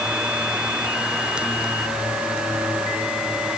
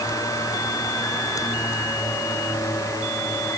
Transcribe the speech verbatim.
(no speech)